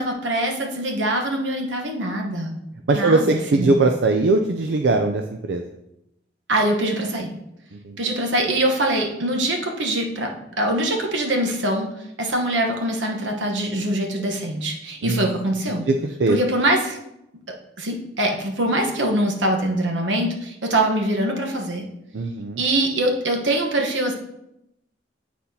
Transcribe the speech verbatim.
pressa, desligava, não me orientava em nada, Mas foi você nada, que pediu assim. pra sair ou te desligaram dessa empresa? Aí eu pedi pra sair. Pedi Entendi. pra sair e eu falei: "No dia que eu pedir pra ah, no dia que eu pedir demissão, essa mulher vai começar a me tratar de de um jeito decente". E foi o que Uhum. aconteceu. Dito e Porque por feito. mais sim, é, que por mais que eu não estava tendo treinamento, eu estava me virando pra fazer. Uhum. E eu eu tenho um perfil ass